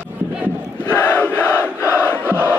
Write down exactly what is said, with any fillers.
(no speech)